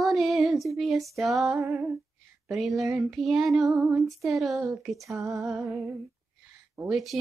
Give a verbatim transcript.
wanted to be a star, but he learned piano instead of guitar, which